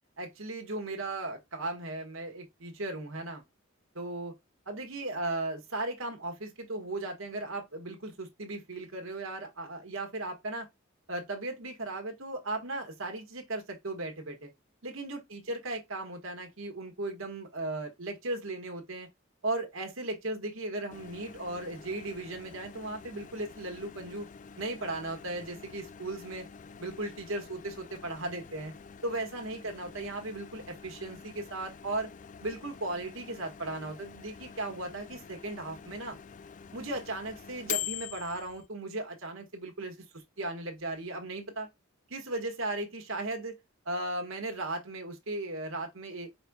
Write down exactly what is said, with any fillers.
Actually जो मेरा काम है, मैं एक टीचर हूँ, है ना? तो अब देखिए अ, सारे काम ऑफ़िस के तो हो जाते हैं, अगर आप बिल्कुल सुस्ती भी फ़ील कर रहे हो यार अ अ, या फिर आपका ना अ, तबीयत भी ख़राब है, तो आप ना सारी चीज़ें कर सकते हो बैठे-बैठे। लेकिन जो टीचर का एक काम होता है ना कि उनको एकदम अ, लेक्चर्स लेने होते हैं और ऐसे लेक्चर्स देखिए अगर हम नीट और जेईई डिवीज़न में जाएँ, तो वहाँ पे बिल्कुल ऐसे लल्लू-पंजू नहीं पढ़ाना होता है, जैसे कि स्कूल्स में बिल्कुल टीचर सोते-सोते पढ़ा देते हैं। तो वैसा नहीं करना होता है, यहाँ पे बिल्कुल एफ़िशिएंसी के साथ और बिल्कुल क्वालिटी के साथ पढ़ाना होता है। तो देखिए क्या हुआ था कि सेकंड हाफ में ना मुझे अचानक से जब भी मैं पढ़ा रहा हूँ, तो मुझे अचानक से बिल्कुल ऐसी सुस्ती आने लग जा रही है। अब नहीं पता किस वज़ह से आ रही थी, शायद अ, मैंने रात में उसके रात में ए